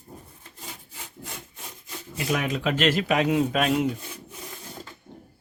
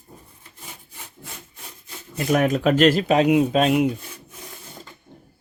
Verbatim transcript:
ఇట్లా ఇట్లా కట్ చేసి ప్యాకింగ్ ప్యాకింగ్